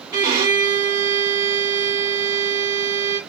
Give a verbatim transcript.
(no speech)